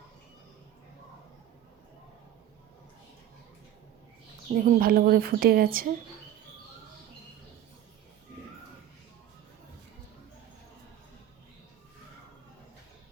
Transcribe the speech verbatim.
দেখুন ভালো করে ফুটে গেছে।